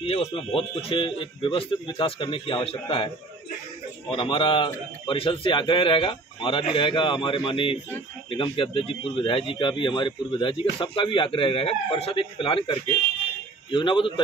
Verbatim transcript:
ये उसमें बहुत कुछ एक व्यवस्थित विकास करने की आवश्यकता है और हमारा परिषद से आग्रह रहेगा, हमारा भी रहेगा, हमारे माननीय निगम के अध्यक्ष जी, पूर्व विधायक जी का भी, हमारे पूर्व विधायक जी का, सबका भी आग्रह रहेगा कि परिषद एक प्लान करके योजनाबद्ध